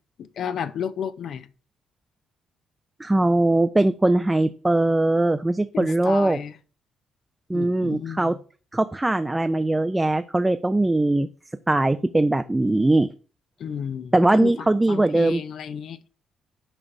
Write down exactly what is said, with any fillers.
ก็แบบโลกๆหน่อยอะเขาเป็นคนไฮเปอร์เขาไม่ใช่คนโลเป็นสไตกล์อือืมเขามเขาผ่านอะไรมาเยอะแยะเขาเลยต้องมีสไตล์ที่เป็นแบบนี้อืมแต่ว่าก็คือนี่เขาดีฟังฟังเพลกว่าเดิมงอะไรอย่างงี้